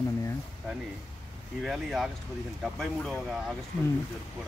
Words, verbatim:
ఈవేళ ఈ ఆగస్టు పదిహేను డెబ్బై మూడవ ఆగస్టు జరుపుకోవడం